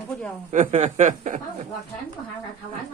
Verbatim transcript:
ผู้เดียวว่าแขนก็หาถวาย